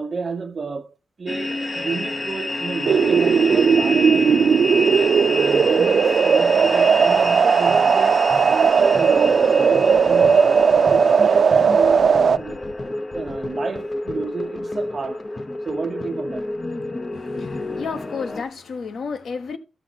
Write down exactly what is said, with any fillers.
They has a uh, play unique role in the making of world biodiversity and humans must protect them because without them nature loses its uh, life loses its art. So what do you think of that? Yeah, of course, that's true. You know, every